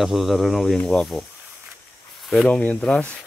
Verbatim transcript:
pedazo de terreno bien guapo. Pero mientras